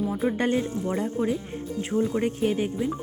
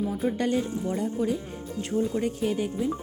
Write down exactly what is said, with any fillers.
মটর ডালের বড়া করে ঝোল করে খেয়ে দেখবেন।